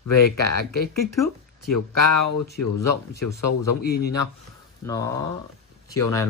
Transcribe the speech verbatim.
Về cả cái kích thước, chiều cao, chiều rộng, chiều sâu giống y như nhau. Nó chiều này